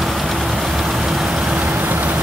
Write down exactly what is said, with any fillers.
(no speech)